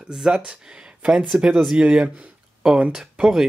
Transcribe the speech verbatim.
satt, feinste Petersilie und Porree.